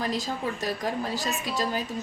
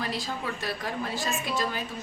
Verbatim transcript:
मनीषा कोडतळकर, मनीषाज किचनमध्ये तुमचं